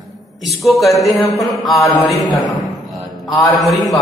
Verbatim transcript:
इसको कहते हैं अपन आर्मरिंग करना, आर्मरिंग